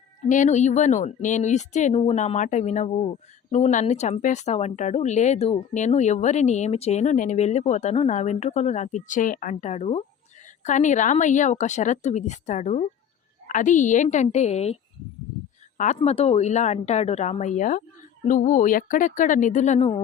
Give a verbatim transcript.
నేను ఇవ్వను, నేను ఇస్తే నువ్వు నా మాట వినవు, నువ్వు నన్ను చంపేస్తావు అంటాడు. లేదు, నేను ఎవరిని ఏమి చేయను, నేను వెళ్ళిపోతాను, నా వెంట్రుకలు నాకు ఇచ్చే అంటాడు. కానీ రామయ్య ఒక షరత్తు విధిస్తాడు. అది ఏంటంటే, ఆత్మతో ఇలా అంటాడు రామయ్య, నువ్వు ఎక్కడెక్కడ నిధులను